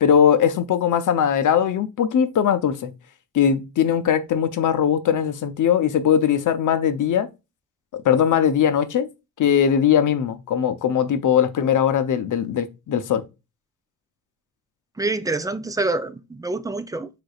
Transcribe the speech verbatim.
pero es un poco más amaderado y un poquito más dulce, que tiene un carácter mucho más robusto en ese sentido y se puede utilizar más de día, perdón, más de día-noche que de día mismo, como, como tipo las primeras horas del, del, del, del sol. Mira, interesante, esa- me gusta mucho.